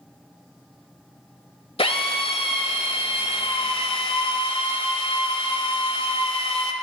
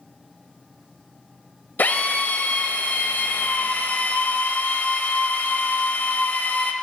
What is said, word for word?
(no speech)